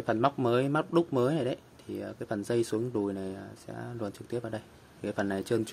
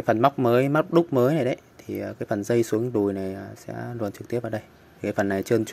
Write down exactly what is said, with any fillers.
Phần móc mới, móc đúc mới này đấy, thì cái phần dây xuống đùi này sẽ luồn trực tiếp vào đây. Cái phần này trơn tru